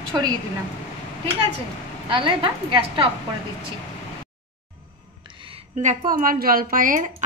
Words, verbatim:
ছড়িয়ে দিলাম। ঠিক আছে, তাহলে এবার গ্যাসটা অফ করে দিচ্ছি। দেখো আমার জলপাইয়ের